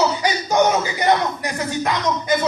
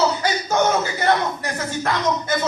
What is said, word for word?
En todo lo que queramos necesitamos esforzarnos.